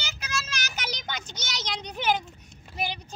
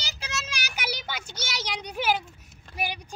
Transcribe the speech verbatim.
एक दिन मैं कल ही पहुंच गई आई जाती मेरे मेरे